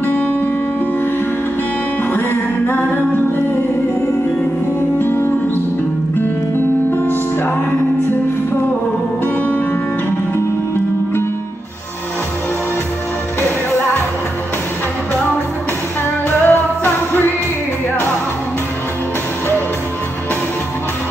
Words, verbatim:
When autumn leaves start to fall, give me life and bone and love some real.